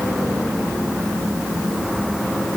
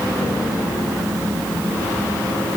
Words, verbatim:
(no speech)